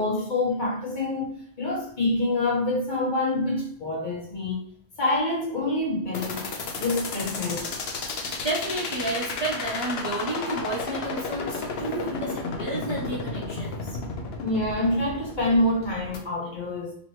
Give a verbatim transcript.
Also practicing, you know, speaking up with someone which bothers me. Silence only builds resentment. Definitely, I respect that, and learning to voice my concerns too because it builds healthy connections. Yeah, I'm trying to spend more time outdoors.